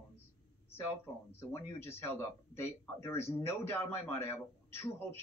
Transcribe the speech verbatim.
Cell phones, the one you just held up, they there is no doubt in my mind. I have two whole